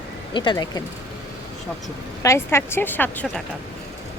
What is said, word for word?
এটা দেখেন প্রাইস থাকছে সাতশো টাকা।